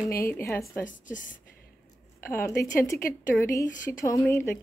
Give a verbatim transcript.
Nate has this just, uh, they tend to get dirty, she told me. The